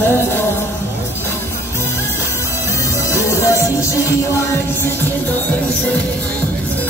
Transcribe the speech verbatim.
我的心是一万一千天的岁岁。